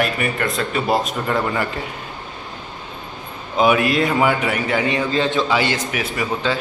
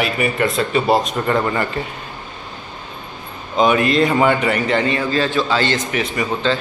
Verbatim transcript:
Side में कर सकते हो बॉक्स वगैरह बना के। और ये हमारा ड्राइंग डायनिंग हो गया जो आई स्पेस में होता है।